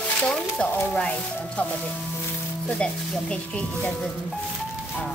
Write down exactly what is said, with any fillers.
stones or all rice on top of it, so that your pastry it doesn't